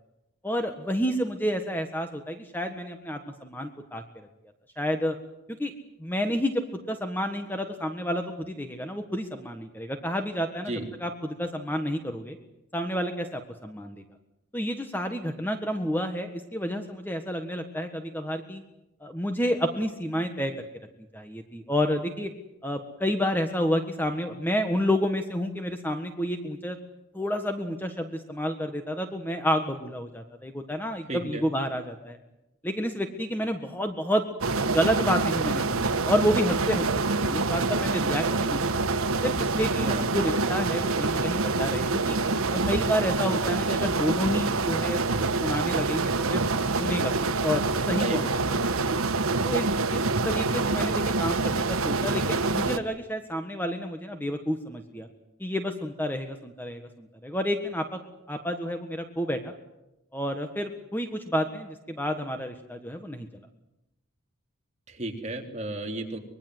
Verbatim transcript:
और वहीं से मुझे ऐसा एहसास होता है कि शायद मैंने अपने आत्मसम्मान को ताक पे रख दिया था। शायद क्योंकि मैंने ही जब खुद का सम्मान नहीं करा तो सामने वाला तो खुद ही देखेगा ना, वो खुद ही सम्मान नहीं करेगा। कहा भी जाता है ना, जब तक जी, आप खुद का सम्मान नहीं करोगे, सामने वाला कैसे आपको सम्मान देगा? तो ये जो सारी घटनाक्रम हुआ है, इसकी वजह से मुझे ऐसा लगने लगता है कभी-कभार कि अ, मुझे अपनी सीमाएँ तय करके रखनी चाहिए थी। और देखिए अ, कई बार ऐसा हुआ कि सामने मैं उन लोगों में से हूँ कि मेरे सामने कोई एक ऊँचा थोड़ा-सा भी ऊँचा शब्द इस्तेमाल कर देता था, तो मैं आग बबूला हो जाता था। एक होता है ना, एकदम ठीक है। ईगो बाहर आ जाता है। लेकिन इस व्यक्ति की मैंने बहुत-बहुत गलत बातें भी मैंने सुनी हैं, और वो भी हँसते-हँसते सुनी हैं। इस बात का मैं रिग्रेट नहीं हूँ। सिर्फ़ इसलिए कि जो रिश्ता है वो कहीं न कहीं बचा रहे, क्योंकि अ, कई बार ऐसा होता है कि अगर दोनों ही जो है सुनाने लगेंगे तो फिर सुनेगा कौन? और सही जी, कौन होगा? तो इस इस तरीके से मैंने देखिए काम करने का सोचा, लेकिन मुझे लगा कि शायद सामने वाले ने मुझे ना बेवकूफ़ समझ लिया कि ये बस सुनता रहेगा, सुनता रहेगा, सुनता रहेगा। और एक दिन आपा आपा जो है वो मेरा खो बैठा, और फिर हुई कुछ बातें जिसके बाद हमारा रिश्ता जो है वो नहीं चला। ठीक है। अ, ये तो